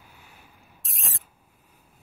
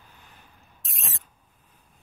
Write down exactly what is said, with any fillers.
(no speech)